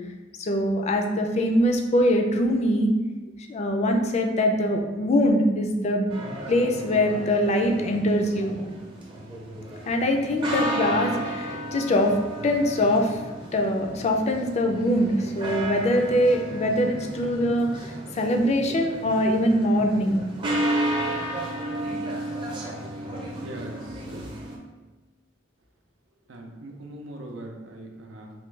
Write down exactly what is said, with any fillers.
So, as the famous poet Rumi uh, once said, that the wound is the place where the light enters you. And I think the glass just often soft uh, softens the wound. So whether they whether it's through the celebration or even mourning. Uh, mo- moreover, I, uh,